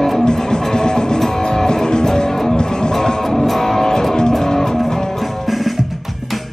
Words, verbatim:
(no speech)